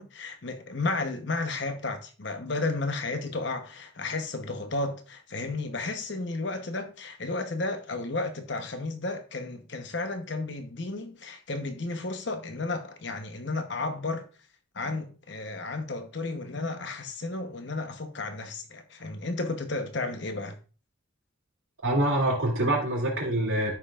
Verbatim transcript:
م- مع ال- مع الحياة بتاعتي، ب- بدل ما انا حياتي تقع احس بضغوطات. فاهمني؟ بحس ان الوقت ده الوقت ده او الوقت بتاع الخميس ده كان كان فعلا كان بيديني كان بيديني فرصة ان انا يعني ان انا اعبر عن آه، عن توتري، وان انا احسنه، وان انا افك عن نفسي. يعني فاهمني؟ انت كنت بت- بتعمل ايه بقى؟ انا كنت بعد ما اذاكر